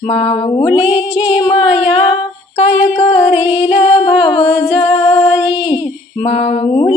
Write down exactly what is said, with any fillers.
माऊलीची माया काय करेल भावजाई माऊली